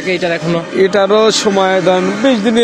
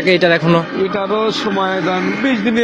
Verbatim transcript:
এটার এখনো এটারও সময় দেন বিশ দিন